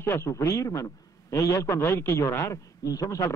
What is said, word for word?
a sufrir, mano. Eh, ya es cuando hay que llorar, y somos al